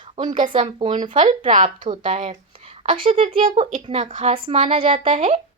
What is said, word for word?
उनका संपूर्ण फल प्राप्त होता है। अक्षय तृतीया को इतना खास माना जाता है